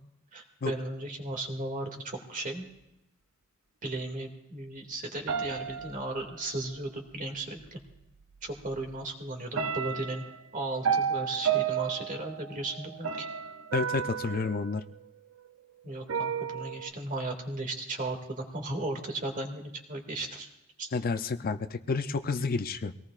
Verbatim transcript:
Yok. Ben önceki mavsumda vardı çok şey. Bileğimi bir zedeledi yani bildiğin ağrı sızlıyordu bileğim sürekli. Çok ağır bir mouse kullanıyordum. Bloody'nin A altı versiyonuydu mouse'uydu herhalde biliyorsundur belki. Evet evet hatırlıyorum onları. Yok kanka buna geçtim. Hayatım değişti. Çağ atladım. Orta çağdan yeni çağa geçtim. Ne dersin kanka? Teknoloji çok hızlı gelişiyor.